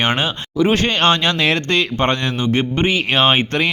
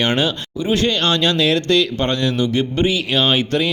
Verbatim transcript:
ാണ് ഒരുപക്ഷെ ഞാൻ നേരത്തെ പറഞ്ഞിരുന്നു ഗബ്രി ഇത്രയും